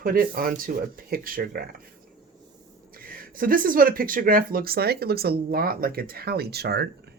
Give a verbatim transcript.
put it onto a picture graph. So this is what a picture graph looks like. It looks a lot like a tally chart.